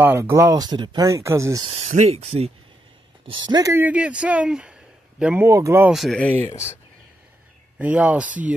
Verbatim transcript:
A lot of gloss to the paint because it's slick. See, the slicker you get something, the more gloss it adds. And y'all see it.